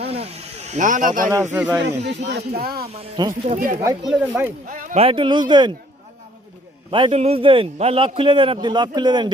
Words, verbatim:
না না ভাই খুলে দেন ভাই ভাই একটু লুজ দেন ভাই একটু লুজ দেন ভাই লক খুলে দেন আপনি লক খুলে দেন